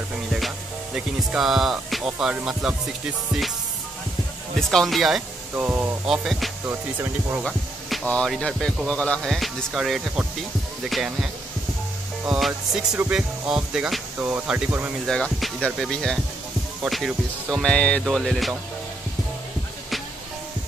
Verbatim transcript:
पे मिलेगा, लेकिन इसका ऑफर मतलब सिक्सटी सिक्स डिस्काउंट दिया है तो ऑफ है, तो थ्री सेवेंटी फोर होगा। और इधर पे कोका कोला है जिसका रेट है फोर्टी, जो कैन है, और सिक्स रुपये ऑफ देगा तो थर्टी फोर में मिल जाएगा। इधर पे भी है फोर्टी रुपीज़, तो मैं दो ले लेता हूँ।